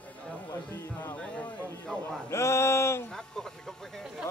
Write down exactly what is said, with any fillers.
หนึ่ง